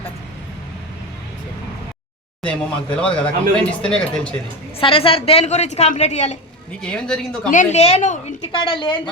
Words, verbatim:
సరే సార్ దేని గురించి కంప్లైంట్ ఇవ్వాలి? నీకు ఏం జరిగిందో నేను లేను ఇంటికాడ లేను.